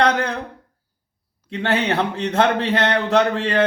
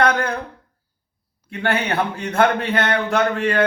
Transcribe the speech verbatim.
यार कि नहीं हम इधर भी हैं उधर भी है,